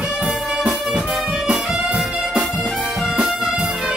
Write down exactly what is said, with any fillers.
(no speech)